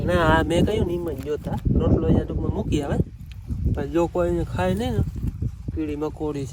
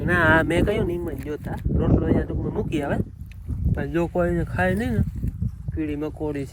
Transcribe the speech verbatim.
ના મેં કહ્યું ને એમ જ જોતા રોટલો અહીંયા ટૂંકમાં મૂકી આવે પણ જો કોઈને ખાય નહીં ને કીડી મકોડી